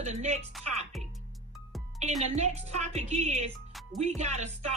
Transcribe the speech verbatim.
the next topic. And the next topic is, we gotta stop